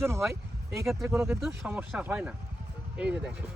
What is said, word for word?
হয় এই ক্ষেত্রে কোনো কিন্তু সমস্যা হয় না। এই যে দেখেন